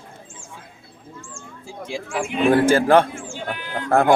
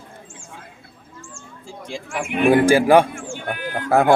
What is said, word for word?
สิบเจ็ดครับหมื่นเจ็ดเนาะราคา